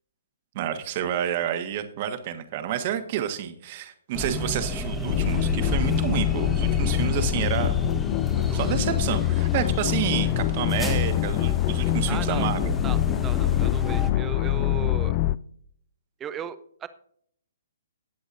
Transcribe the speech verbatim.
Não, acho que você vai. Aí vale a pena, cara. Mas é aquilo, assim. Não sei se você assistiu os últimos, que foi muito ruim, pô. Os últimos filmes, assim, era só decepção. É, tipo assim, Capitão América, os, os últimos Ah, filmes da não. Marvel. Não, não, não. Eu não vejo. Eu, eu, eu, eu